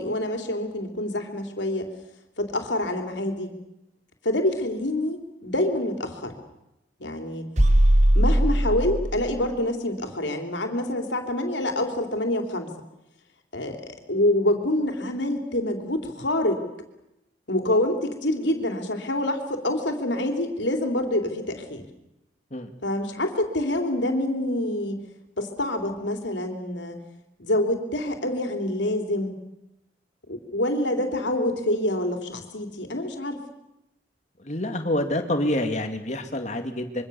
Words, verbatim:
وانا ماشيه ممكن يكون زحمه شويه فاتاخر على ميعادي، فده بيخليني دايما متاخره. يعني مهما حاولت الاقي برضو نفسي متاخر، يعني الميعاد مثلا الساعه تمانية لا اوصل تمانية وخمسة، أه وبكون عملت مجهود خارق وقاومت كتير جدا عشان احاول اوصل في ميعادي، لازم برضو يبقى في تاخير. فمش عارفه التهاون ده مني بستعبط مثلا، زودتها قوي عن اللازم، ولا ده تعود فيا ولا في شخصيتي، انا مش عارفه. لأ، هو ده طبيعي، يعني بيحصل عادي جدًا.